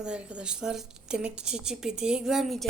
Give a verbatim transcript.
Arkadaşlar demek ki ChatGPT'ye güvenmeyeceğim.